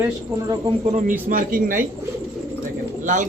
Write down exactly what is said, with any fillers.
বেশ কোনো রকম কোনো মিসমার্কিং নাই, দেখেন লাল